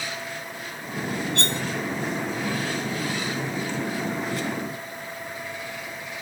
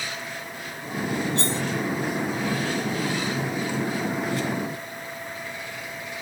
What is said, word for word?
(no speech)